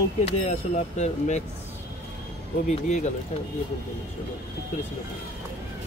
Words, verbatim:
ওকে যে আসলে আপনার ম্যাক্স ওবি দিয়ে গেল, এটা দিয়ে বলবেন আসলে ঠিক করেছিল।